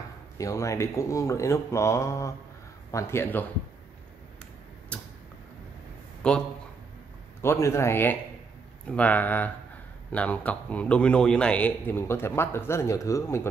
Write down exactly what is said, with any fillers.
Thì hôm nay đấy cũng đến lúc nó hoàn thiện rồi. Cốt cốt như thế này ấy và làm cọc domino như này ấy, thì mình có thể bắt được rất là nhiều thứ. Mình còn